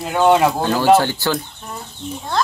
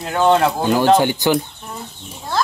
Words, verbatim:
Anood sa litson.